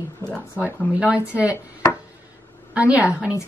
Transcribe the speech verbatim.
what that's like when we light it. And yeah, I need to